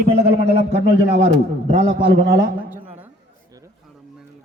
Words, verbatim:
మండలం కర్నూలు జిల్లా వారు డ్రాలో పాల్గొనాలా.